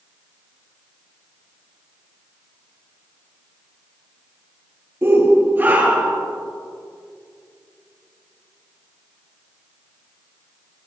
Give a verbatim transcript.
(no speech)